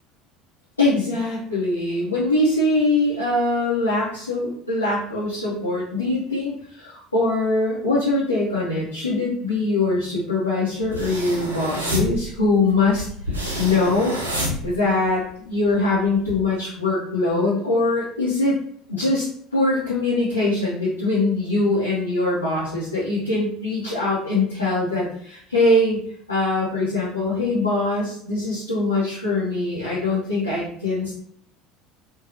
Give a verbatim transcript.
Exactly. When we say uh, lack so lack of support, do you think, or what's your take on it? Should it be your supervisor or your bosses who must know that you're having too much workload, or is it just poor communication between you and your bosses that you can reach out and tell them, hey, uh, for example, hey boss, this is too much for me. I don't think I can